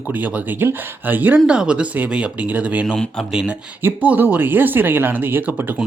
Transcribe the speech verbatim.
கூடிய வகையில் இரண்டாவது சேவை அப்படிங்கிறது வேணும் அப்படின்னு. இப்போது ஒரு ஏசி ரயிலானது இயக்கப்பட்டு